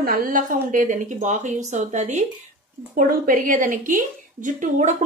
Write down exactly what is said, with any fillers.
నల్లగా ఉండేదానికి బాగా యూస్ అవుతుంది. పొడుగు పెరిగేదానికి, జుట్టు ఊడకుండా